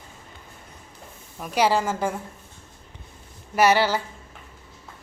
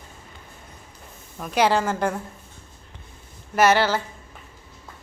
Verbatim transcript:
നോക്കി ആരാ വന്നിട്ടെന്ന് ഇതാരാ ഉള്ളത്?